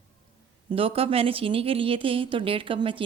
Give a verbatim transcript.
दो कप मैंने चीनी के लिए थे तो डेढ़ कप मैं